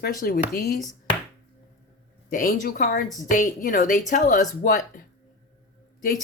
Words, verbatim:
especially with these, the angel cards, they, you know, they tell us what